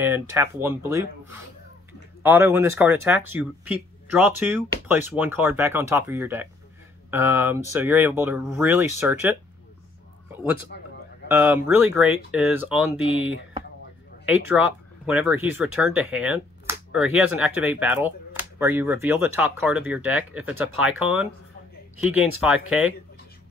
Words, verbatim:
and tap one blue. Auto, when this card attacks, you peep, draw two, place one card back on top of your deck. Um, so you're able to really search it. What's um, really great is on the eight drop, whenever he's returned to hand, or he has an activate battle, where you reveal the top card of your deck. If it's a Pycon, he gains five K.